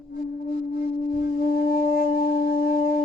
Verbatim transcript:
(no speech)